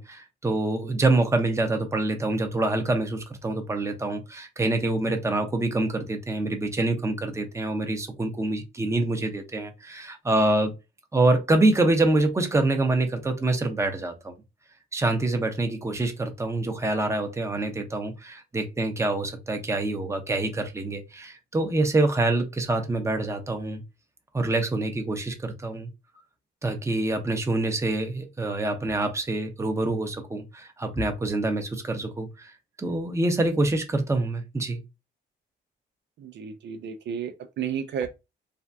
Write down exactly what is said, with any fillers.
तो जब मौका मिल जाता है तो पढ़ लेता हूँ, जब थोड़ा हल्का महसूस करता हूँ तो पढ़ लेता हूँ। कहीं न कहीं वो मेरे तनाव को भी कम कर देते हैं, मेरी बेचैनी को कम कर देते हैं और मेरी सुकून को मी की नींद मुझे देते हैं। अ, और कभी-कभी जब मुझे कुछ करने का मन नहीं करता तो मैं सिर्फ़ बैठ जाता हूँ। शांति से बैठने की कोशिश करता हूँ, जो ख़्याल आ रहे होते हैं आने देता हूँ, देखते हैं क्या हो सकता है, क्या ही होगा, क्या ही कर लेंगे। तो ऐसे ख़्याल के साथ मैं बैठ जाता हूँ और रिलैक्स होने की कोशिश करता हूँ। ताकि अपने शून्य से अ, या अपने आप से रूबरू हो सकूँ, अपने आप को ज़िंदा महसूस कर सकूँ। तो ये सारी कोशिश करता हूँ मैं। जी। जी, जी। देखिए, अपने ही ख